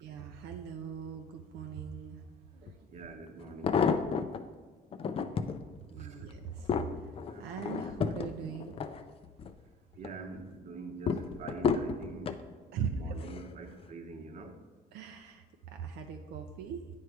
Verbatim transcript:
Yeah, hello, good morning. Yeah, good morning. Yes. And what are you doing? Yeah, I'm doing just fine. I think morning was quite freezing, you know. Uh, had a coffee?